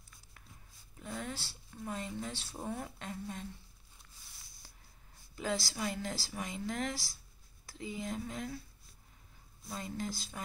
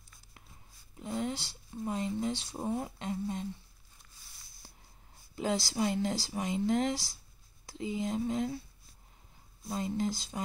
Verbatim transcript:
plus minus four millimeters plus minus minus three millimeters minus five